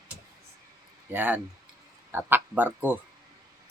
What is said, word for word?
Yan. Tatakbar ko.